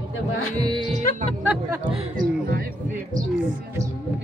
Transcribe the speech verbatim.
Dạ vâng.